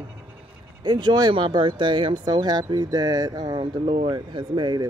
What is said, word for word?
enjoying my birthday. I'm so happy that um, the Lord has made it